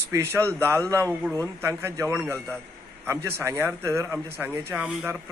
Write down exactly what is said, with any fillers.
Special दाल ना उगडून तांकां जेवण घालतात। आमच्या सांग्यार तर आमच्या सांग्याचे आमदार